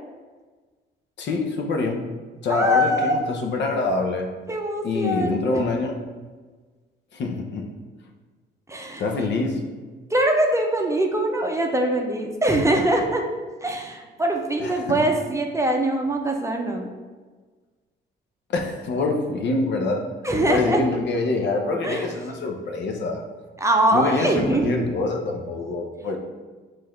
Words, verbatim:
Sí, súper bien. O sea, ahora el clima está súper agradable. ¡Qué Y emoción! dentro de un año, ¿estás feliz? Claro que estoy feliz, ¿cómo no voy a estar feliz? Por fin, después de siete años, vamos a casarnos. Por fin, ¿verdad? Por fin, porque voy a llegar, pero quería que sea una sorpresa. No quería hacer ¡Ay! cualquier cosa tampoco. Por-